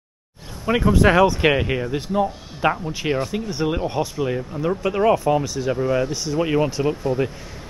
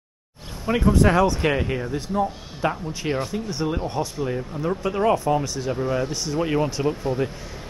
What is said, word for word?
When it comes to healthcare here, there's not that much here. I think there's a little hospital here, and there, but there are pharmacies everywhere. This is what you want to look for. The